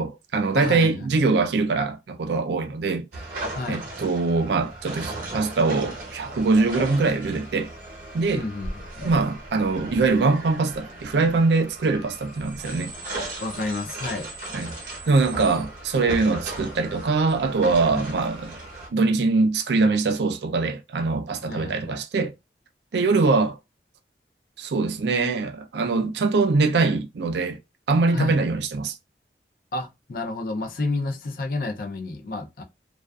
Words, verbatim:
あの、大体授業が昼からのことが多いので、はい、えっと、まあ、ちょっとパスタを ひゃくごじゅうグラム くらい茹でて、で、うん、まあ、あの、いわゆるワンパンパスタってフライパンで作れるパスタってなんですよね。わかります。はい。はい、でもなんか、そういうのを作ったりとか、あとは、まあ、土日に作りだめしたソースとかで、あの、パスタ食べたりとかして、で、夜は、そうですね、あの、ちゃんと寝たいので、あんまり食べないようにしてます。あ、なるほど。まあ、睡眠の質下げないために、まあ、